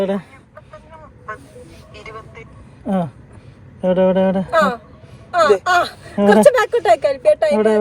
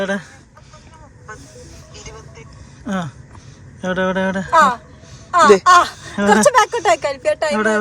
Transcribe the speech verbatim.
എവിടെ ആ എവിടെ എവിടെ എവിടെ എവിടെ